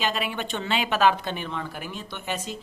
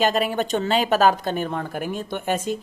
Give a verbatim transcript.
क्या करेंगे बच्चों, नए पदार्थ का निर्माण करेंगे। तो ऐसी